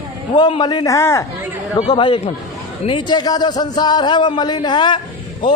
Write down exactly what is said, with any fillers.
वो मलिन है। रुको भाई एक मिनट, नीचे का जो संसार है वो मलिन है